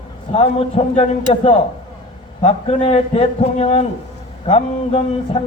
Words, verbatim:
사무총장님께서 박근혜 대통령은 감금 상